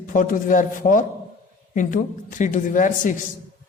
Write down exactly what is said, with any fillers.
four to the power four into three to the power six.